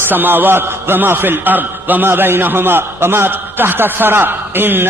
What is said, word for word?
السماوات وما في الأرض وما بينهما وما تحت الثرى إن